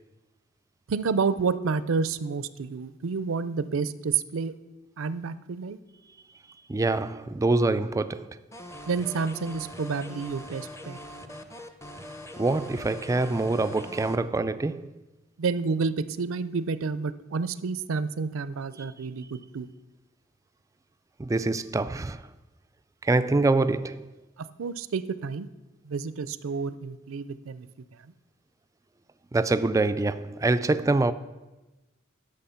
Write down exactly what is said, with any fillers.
Think about what matters most to you. Do you want the best display and battery life? Yeah, those are important. Then Samsung is probably your best bet. What if I care more about camera quality? Then Google Pixel might be better, but honestly, Samsung cameras are really good too. This is tough. Can I think about it? Of course, take your time, visit a store, and play with them if you can. That's a good idea. I'll check them out.